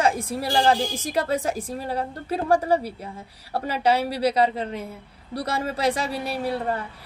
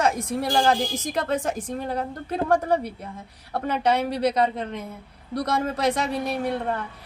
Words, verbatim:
इसी में लगा दें, इसी का पैसा इसी में लगा दें, तो फिर मतलब ही क्या है, अपना टाइम भी बेकार कर रहे हैं, दुकान में पैसा भी नहीं मिल रहा है।